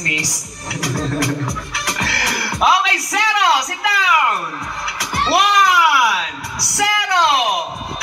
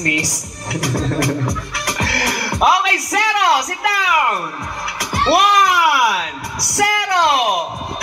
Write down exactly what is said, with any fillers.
Miss. Okay, settle. Sit down. One. Settle.